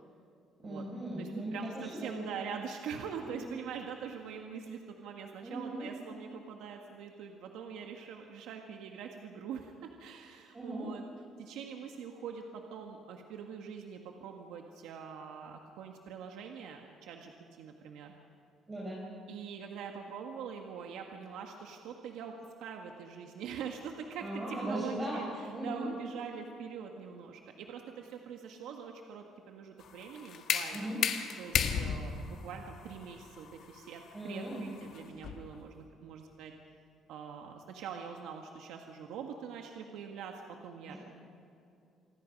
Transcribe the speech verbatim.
Вот. То есть, ну, Мгм. прям совсем, Хорошо. да, рядышком. То есть, понимаешь, да, тоже мои мысли в тот момент. Сначала Мгм. тесло мне попадается на "Ютубе", потом я решу решаю переиграть в игру. Вот. Мгм. Течение мыслей уходит потом, а, впервые в жизни попробовать, а, какое-нибудь приложение, ChatGPT, например. Ну да. И когда я попробовала его, я поняла, что что-то я упускаю в этой жизни, что-то как-то А, даже технологии, так? да, Мгм. убежали вперед немножко. И просто это всё произошло за очень короткий промежуток времени буквально. Мгм. То есть, э, буквально там три месяца вот эти все М. предкрытие для меня было, можно к можно сказать. А, сначала я узнала, что щас уже роботы начали появляться, потом я